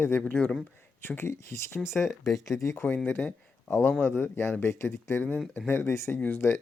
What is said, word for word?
edebiliyorum. Çünkü hiç kimse beklediği coin'leri alamadı. Yani beklediklerinin neredeyse yüzde